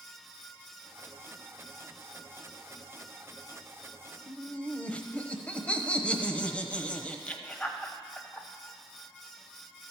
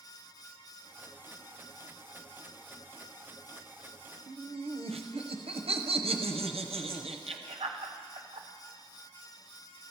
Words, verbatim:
(no speech)